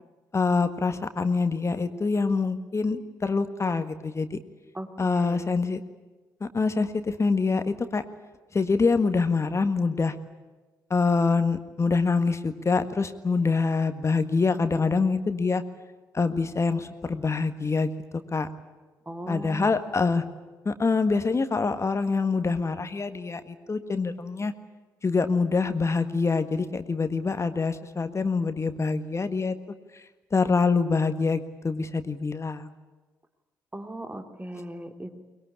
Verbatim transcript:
Eee, perasaannya dia itu yang mungkin terluka gitu. Jadi, eee, Oke. sensi heeh, sensitifnya dia itu kayak bisa jadi dia mudah marah, mudah, eee, mudah nangis juga, terus mudah bahagia, kadang-kadang itu dia, eee, bisa yang super bahagia gitu, Kak. Padahal, Oh. eee heeh, biasanya kalau orang yang mudah marah ya, dia itu cenderungnya juga mudah bahagia. Jadi kayak tiba-tiba ada sesuatu yang membuat dia bahagia, dia itu terlalu bahagia gitu bisa dibilang. Oh, oke. It